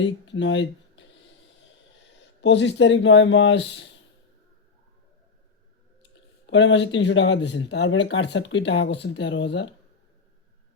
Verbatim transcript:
তারিখ নয় পঁচিশ তারিখ নয় মাস পরের মাসে তিনশো টাকা দিয়েছেন, তারপরে কাটছাট করে টাকা করছেন তেরো হাজার।